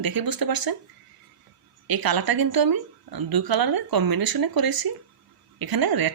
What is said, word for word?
দেখে বুঝতে পারছেন এই কালারটা কিন্তু আমি দুই কালারের কম্বিনেশনে করেছি। এখানে রেড